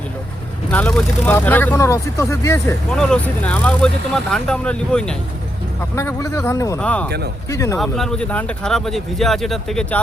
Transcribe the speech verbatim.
নাহলে বলছি তোমার আপনাকে কোনো রসিদ তো সে দিয়েছে? কোনো রসিদ নাই, আমাকে বলছে তোমার ধানটা আমরা নিবই নাই। আপনাকে বলে দিও ধান নেবো না? কেন? কি জন্য? আপনার বলছে ধানটা খারাপ আছে, ভিজা আছে, এটার থেকে চাল